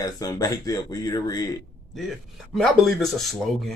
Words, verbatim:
Had something back there for you to read. Yeah. I mean, I believe it's a slogan.